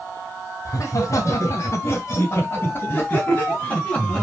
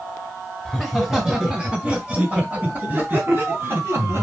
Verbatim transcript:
(no speech)